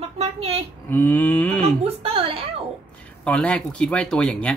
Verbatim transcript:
มากๆไงอืมต้องบูสเตอร์แล้วตอนแรกกูคิดว่าตัวอย่างเงี้ย